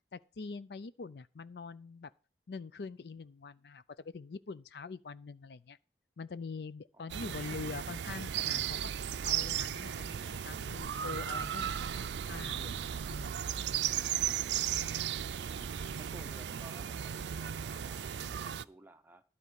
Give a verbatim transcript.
จากจีนไปญี่ปุ่นเนี่ยมันนอนแบบหนึ่งคืนกับอีกหนึ่งวันนะคะกว่าจะไปถึงญี่ปุ่นเช้าอีกวันหนึ่งอะไรเงี้ยมันจะมีตอนที่อยู่บนเรือค่อนข้างจะนานเขาก็เอาเวลาที่ทำเอออะไรให้อ่าญี่ปุ่นเนี่ยก็หรูหรา